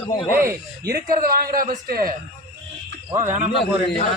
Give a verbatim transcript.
இருக்கிறது வாங்கடா ஃபர்ஸ்ட். ஓ வேணாம்னா போறேன்.